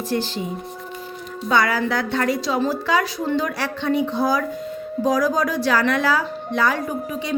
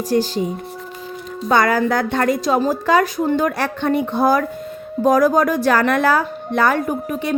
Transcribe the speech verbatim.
সে। বারান্দার ধারে চমৎকার সুন্দর একখানি ঘর, বড় বড় জানালা, লাল টুকটুকে